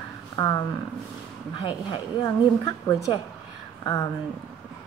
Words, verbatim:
uh, hãy hãy nghiêm khắc với trẻ. Uh,